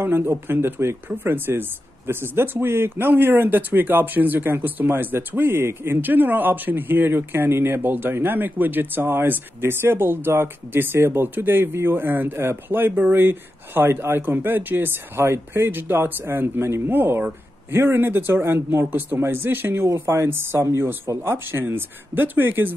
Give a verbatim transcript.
and open the tweak preferences. This is the tweak. Now here in the tweak options, you can customize the tweak. In general option here, you can enable dynamic widget size, disable dock, disable today view and app library, hide icon badges, hide page dots, and many more. Here in editor and more customization, you will find some useful options. The tweak is